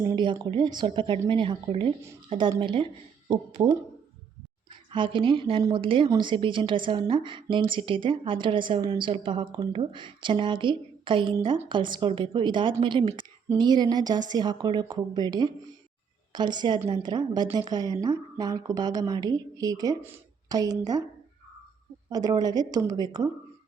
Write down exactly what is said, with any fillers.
ನೋಡಿ ಹಾಕ್ಕೊಳ್ಳಿ, ಸ್ವಲ್ಪ ಕಡಿಮೆನೇ ಹಾಕ್ಕೊಳ್ಳಿ. ಅದಾದಮೇಲೆ ಉಪ್ಪು, ಹಾಗೆಯೇ ನಾನು ಮೊದಲೇ ಹುಣಸೆ ಬೀಜಿನ ರಸವನ್ನು ನೆನೆಸಿಟ್ಟಿದ್ದೆ, ಅದರ ರಸವನ್ನು ಸ್ವಲ್ಪ ಹಾಕ್ಕೊಂಡು ಚೆನ್ನಾಗಿ ಕೈಯಿಂದ ಕಲಿಸ್ಕೊಳ್ಬೇಕು. ಇದಾದಮೇಲೆ ಮಿಕ್ಸ್ ನೀರನ್ನು ಜಾಸ್ತಿ ಹಾಕ್ಕೊಳ್ಳೋಕೆ ಹೋಗಬೇಡಿ. ಕಲಸಿ ಆದ ನಂತರ ಬದನೆಕಾಯನ್ನು ನಾಲ್ಕು ಭಾಗ ಮಾಡಿ ಹೀಗೆ ಕೈಯಿಂದ ಅದರೊಳಗೆ ತುಂಬಬೇಕು.